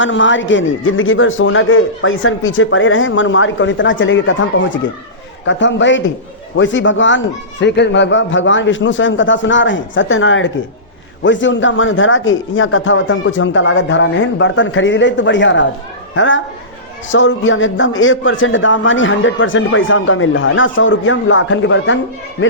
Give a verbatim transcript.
मन मार के नहीं, जिंदगी भर सोना के पैसन पीछे पड़े रहे, मन मार कौन इतना चले गए, कथम पहुँच गए, कथम बैठ। वैसे भगवान श्री कृष्ण भगवान विष्णु स्वयं कथा सुना रहे हैं सत्यनारायण के, वैसे उनका मन धरा कि यहाँ कथा वथम कुछ हमका लागत धरा नहीं, बर्तन खरीद ले तो बढ़िया रहा है ना। सौ रुपया में एकदम एक परसेंट दाम मानी हंड्रेड परसेंट पैसा हमका मिल रहा है ना, सौ रुपया में लाखन के बर्तन मिल